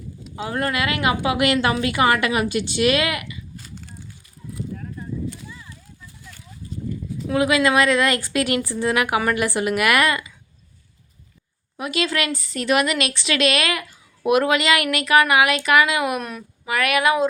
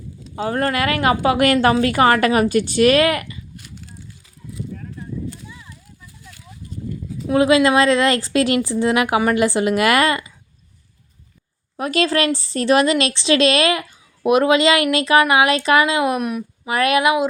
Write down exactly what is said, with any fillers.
அவ்வளோ நேரம் எங்கள் அப்பாவுக்கும் என் தம்பிக்கும் ஆட்டம் காமிச்சிச்சு. உங்களுக்கும் இந்த மாதிரி எதாவது எக்ஸ்பீரியன்ஸ் இருந்ததுன்னா கமெண்ட்டில் சொல்லுங்கள். ஓகே ஃப்ரெண்ட்ஸ், இது வந்து நெக்ஸ்ட் டே. ஒரு வழியாக இன்றைக்கா நாளைக்கான மழையெல்லாம் ஒரு